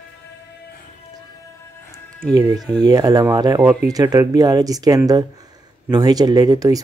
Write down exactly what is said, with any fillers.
ये देखें, ये अलमारा है और पीछे ट्रक भी आ रहा है जिसके अंदर लोहे चल रहे थे, तो इस